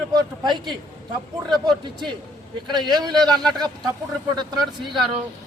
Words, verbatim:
Report పైకి తప్పుడు report ఇచ్చి ఇక్కడ ఏమీ లేదు అన్నట్టుగా తప్పుడు రిపోర్ట్ ఇస్తున్నాడు సి గారు.